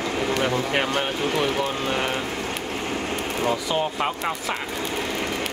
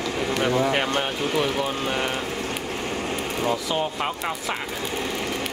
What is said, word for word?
Đây mình xem chú tôi con lò xo pháo cao xạ.